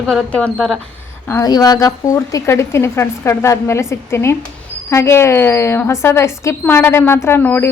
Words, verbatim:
ಬರುತ್ತೆ ಒಂಥರ. ಇವಾಗ ಪೂರ್ತಿ ಕಡಿತೀನಿ ಫ್ರೆಂಡ್ಸ್, ಕಡ್ದಾದ್ಮೇಲೆ ಸಿಗ್ತೀನಿ. ಹಾಗೆ ಹೊಸದಾಗಿ ಸ್ಕಿಪ್ ಮಾಡೋದೇ ಮಾತ್ರ ನೋಡಿ